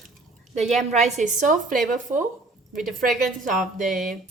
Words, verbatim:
The yam rice is so flavorful with the fragrance of the